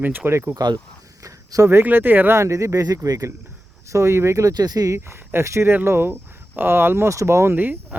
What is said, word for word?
మించి కూడా ఎక్కువ కాదు. సో వెహికల్ అయితే ఎర్రా అండి, ఇది బేసిక్ వెహికల్. సో ఈ వెహికల్ వచ్చేసి ఎక్స్టీరియర్లో ఆల్మోస్ట్ బాగుంది.